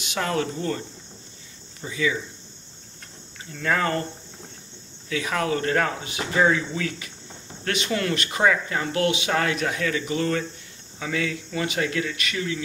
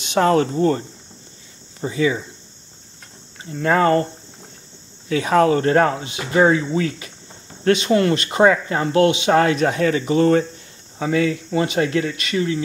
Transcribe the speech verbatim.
solid wood for here. And now they hollowed it out. It's very weak. This one was cracked on both sides. I had to glue it. I may, once I get it shooting